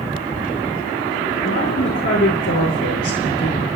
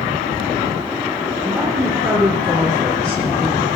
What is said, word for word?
Probably go for this.